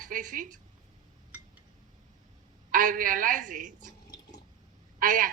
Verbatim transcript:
square feet. I realize it. I